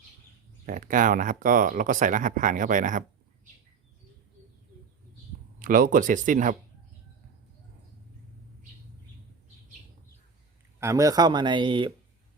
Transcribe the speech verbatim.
แปดเก้านะครับก็เราก็ใส่รหัสผ่านเข้าไปนะครับแล้วก็กดเสร็จสิ้นครับอ่าเมื่อเข้ามาใน